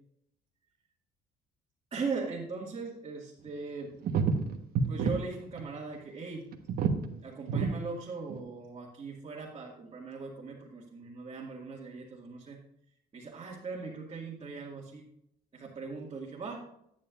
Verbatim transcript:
Entonces, este, pues yo le dije a un camarada que, hey, acompáñame al Oxxo o aquí fuera para comprarme algo de comer porque me estoy muriendo de hambre, unas galletas o no sé. Me dice, ah, espérame, creo que alguien trae algo así. Deja, pregunto, dije, va.